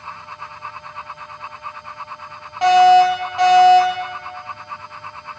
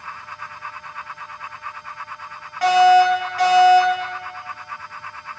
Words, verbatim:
(no speech)